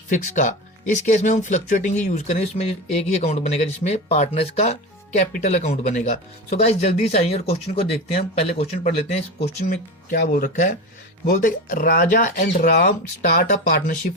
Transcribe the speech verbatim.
Fix का, इस case में हम फ्लक्चुएटिंग ही यूज करेंगे। इसमें एक ही अकाउंट बनेगा जिसमें पार्टनर्स का कैपिटल अकाउंट बनेगा। सो गाइस जल्दी से आइए और क्वेश्चन को देखते हैं। हम पहले क्वेश्चन पढ़ लेते हैं। इस क्वेश्चन में क्या बोल रखा है, बोलते हैं राजा and Ram start a partnership